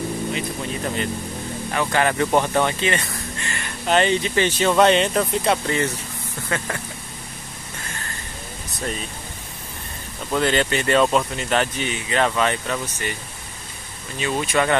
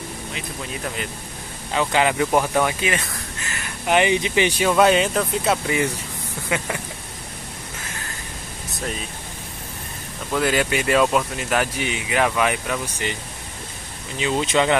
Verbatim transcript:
Muito bonita mesmo. Aí o cara abriu o portão aqui, né? Aí de peixinho vai, entra, fica preso. Isso aí. Não poderia perder a oportunidade de gravar aí pra vocês. Unir o útil ao agradável.